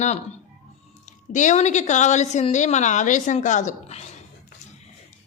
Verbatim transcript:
దేవునికి కావలసింది మన ఆవేశం కాదు,